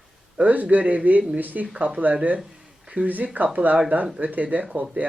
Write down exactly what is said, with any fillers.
Öz görevi müsih kapıları, kürzi kapılardan ötede kodlayan